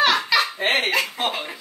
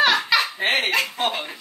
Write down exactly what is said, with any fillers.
Hey,